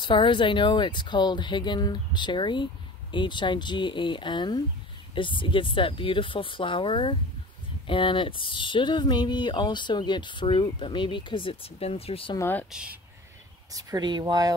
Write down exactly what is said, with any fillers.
As far as I know, it's called Higan cherry, H I G A N. It's, it gets that beautiful flower, and it should have maybe also get fruit, but maybe because it's been through so much, it's pretty wild.